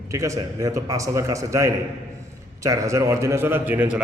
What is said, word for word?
ঠিক আছে, যেহেতু পাঁচ হাজার কাছে যায়নি, চার হাজার অরিজিনাল চলে জেনুইন চলে।